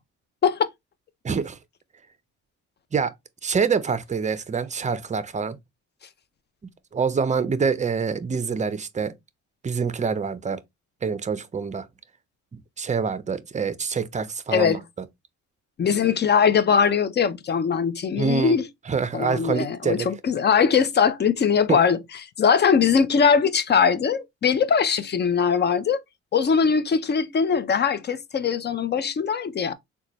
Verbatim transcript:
Ya şey de farklıydı eskiden şarkılar falan. O zaman bir de e, diziler işte bizimkiler vardı benim çocukluğumda. Şey vardı e, Çiçek Taksi falan Evet. vardı. Bizimkiler de bağırıyordu ya Candan Hmm. Temil falan diye. Alkolik O Celil. çok güzel. Herkes taklitini yapardı. Zaten bizimkiler bir çıkardı. Belli başlı filmler vardı. O zaman ülke kilitlenirdi. Herkes televizyonun başındaydı ya.